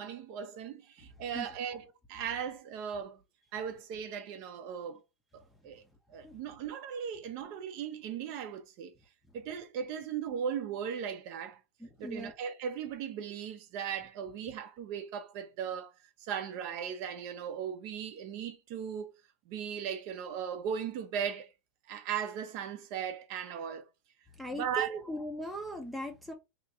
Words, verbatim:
Morning person. Uh, and as uh, I would say that you know, uh, uh, no, not only not only in India, I would say it is it is in the whole world like that. That you know, Yes, e- everybody believes that uh, we have to wake up with the sunrise, and you know, oh, we need to be like you know, uh, going to bed a- as the sun set and all. I But think you know that's a